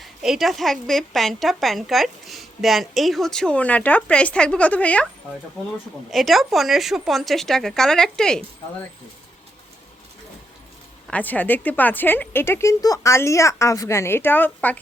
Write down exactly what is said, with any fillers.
এটা থাকবে প্যান্টটা প্যান কার্ড, দেন এই হচ্ছে ওড়নাটা। প্রাইস থাকবে কত ভাইয়া? এটা পনেরোশো পঞ্চাশ। এটাও পনেরোশো পঞ্চাশ টাকা। কালার একটাই? কালার একটাই। আচ্ছা দেখতে পাচ্ছেন এটা কিন্তু আলিয়া আফগান, এটাও